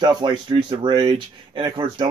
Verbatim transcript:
stuff like Streets of Rage, and of course